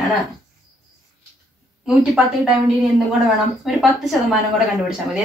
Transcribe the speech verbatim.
നൂറ്റി പത്ത് കിട്ടാൻ വേണ്ടി എന്തും കൂടെ വേണം, ഒരു പത്ത് ശതമാനം കൂടെ കണ്ടുപിടിച്ചാൽ മതി.